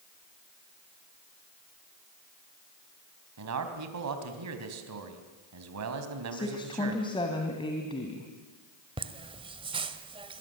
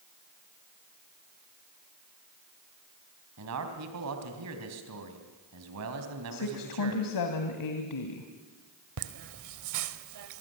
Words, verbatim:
And our people ought to hear this story, as well as the members of the church. six twenty-seven A D